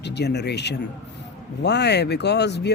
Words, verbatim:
generation. Why? Because we